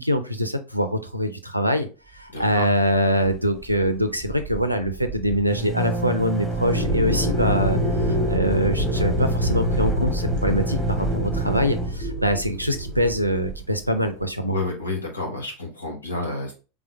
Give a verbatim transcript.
en plus de ça, de pouvoir retrouver du travail. D'accord. Heu, donc heu, donc c'est vrai que, voilà, le fait de déménager à la fois loin de mes proches et aussi, bah, heu, j j'avais pas forcément pris en compte cette problématique par rapport au travail, bah, c'est quelque chose qui pèse, heu, qui pèse pas mal, quoi, sur Ouais, moi. ouais, oui, d'accord, bah, je comprends bien la